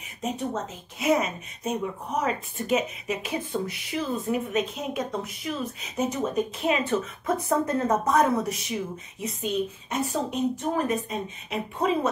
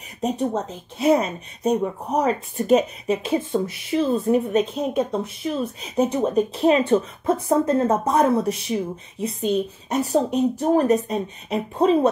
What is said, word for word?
They do what they can. They work hard to get their kids some shoes. And if they can't get them shoes, they do what they can to put something in the bottom of the shoe, you see. And so in doing this and, and putting what